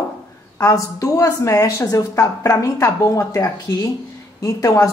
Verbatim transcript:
As duas mechas, eu tá, pra mim tá bom até aqui. Então, as